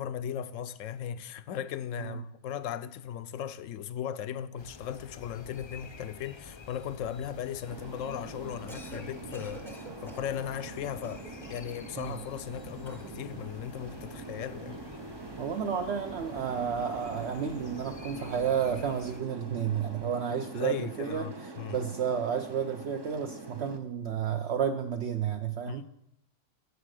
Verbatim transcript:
أكبر مدينة في مصر يعني. ولكن آه، اه. مجرد قعدتي في المنصورة ش- أسبوع تقريبا كنت اشتغلت في شغلانتين اتنين مختلفين. وأنا كنت قبلها بقالي سنتين بدور على شغل وأنا قاعد في البيت في في القرية اللي أنا عايش فيها. ف يعني بصراحة اه. الفرص هناك أكبر بكتير من اللي أنت ممكن تتخيله يعني. هو انا لو عليا انا آه، اميل ان انا اكون في حياه فيها مزيج بين الاثنين. يعني هو انا عايش في زي كده فيلادلفيا، أه. مم. بس آه عايش في فيلادلفيا كده، بس في مكان آه قريب من المدينه، يعني فاهم.